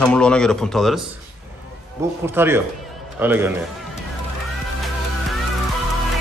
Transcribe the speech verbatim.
Hamurlu ona göre puntalarız. Bu kurtarıyor. Öyle görünüyor.